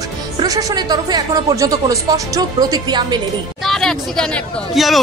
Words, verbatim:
প্রশাসনের তরফে এখনো পর্যন্ত কোনো স্পষ্ট প্রতিক্রিয়া মেলেনি। তার অ্যাক্সিডেন্ট একদম